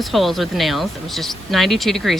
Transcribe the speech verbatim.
holes with the nails. It was just ninety-two degrees